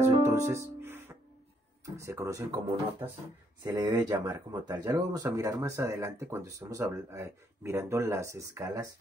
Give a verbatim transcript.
entonces se conocen como notas, se le debe llamar como tal. Ya lo vamos a mirar más adelante cuando estemos eh, mirando las escalas